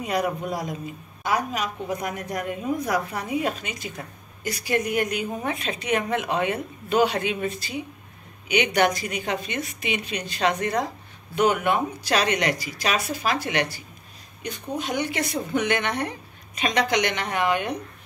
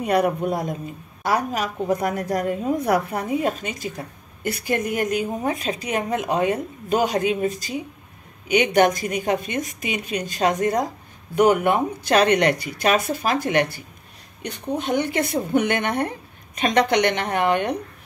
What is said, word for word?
या रब्बुल आलमीन। आज मैं आपको बताने जा रही हूँ ज़ाफ़रानी यखनी चिकन। इसके लिए ली हूँ मैं तीस एम एल ऑयल, दो हरी मिर्ची, एक दालचीनी का पीस, तीन पिंच शाज़ीरा, दो लौंग, चार इलायची, चार से पाँच इलायची। इसको हल्के से भून लेना है, ठंडा कर लेना है ऑयल।